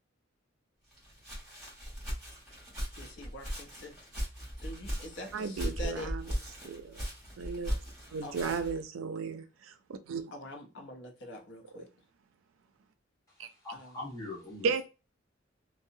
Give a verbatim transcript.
Is he working to do? Is that Might be is that driving it? still. I guess. Or okay. driving somewhere. Oh, I'm, I'm gonna look it up real quick. Um, I'm here. That